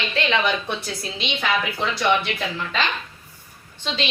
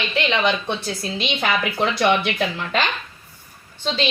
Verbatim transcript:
అయితే ఇలా వర్క్ వచ్చేసింది. ఫ్యాబ్రిక్ కూడా జార్జెట్ అన్నమాట. సో